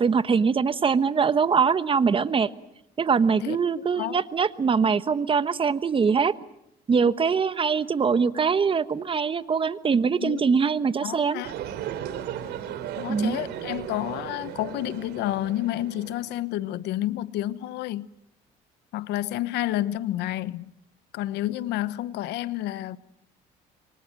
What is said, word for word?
Tôi hoạt hình cho nó xem, nó đỡ dấu ó với nhau, mày đỡ mệt. Thế còn mày Thế cứ cứ nhất nhất mà mày không cho nó xem cái gì hết. Nhiều cái hay chứ bộ, nhiều cái cũng hay, cố gắng tìm mấy cái chương trình hay mà cho có xem. mà có Ừ. chế em có có quy định cái giờ, nhưng mà em chỉ cho xem từ nửa tiếng đến một tiếng thôi, hoặc là xem hai lần trong một ngày. Còn nếu như mà không có em là